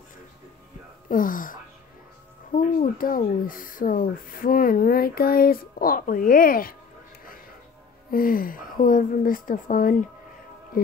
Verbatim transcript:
Oh, that was so fun, right guys? Oh yeah! Whoever missed the fun